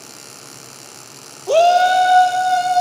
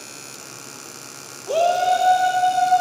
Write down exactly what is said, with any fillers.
(no speech)